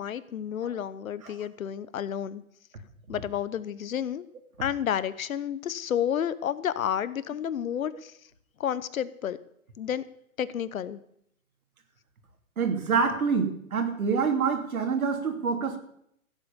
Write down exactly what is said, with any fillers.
might no longer be a doing alone, but about the vision and direction. The soul of the art become the more constable than technical. Exactly. And A I might challenge us to focus